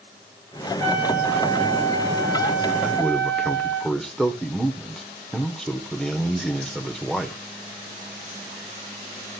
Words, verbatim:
That would have accounted for his stealthy movements and also for the uneasiness of his wife.